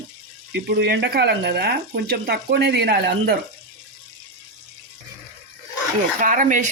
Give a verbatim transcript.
ఇప్పుడు ఎండాకాలం కదా, కొంచెం తక్కువనే తినాలి అందరూ. కారం వేసి